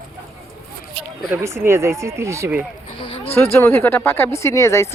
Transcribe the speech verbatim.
ওটা বিচি নিয়ে যাই স্মৃতি হিসেবে। সূর্যমুখী কটা পাকা বিচি নিয়ে যাই।